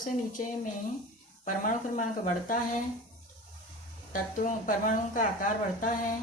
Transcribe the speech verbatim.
से नीचे में परमाणु क्रमांक बढ़ता है, तत्वों परमाणुओं का आकार बढ़ता है।